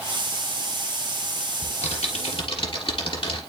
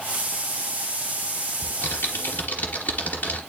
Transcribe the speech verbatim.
(no speech)